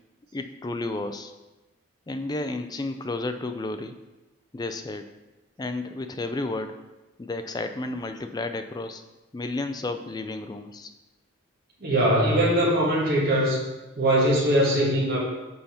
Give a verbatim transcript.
It truly was. India inching closer to glory, they said, and with every word, the excitement multiplied across millions of living rooms. Yeah, even the commentators' voices were shaking up.